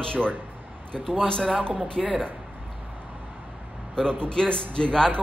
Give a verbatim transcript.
short, que tú vas a hacer algo como quieras, pero tú quieres llegar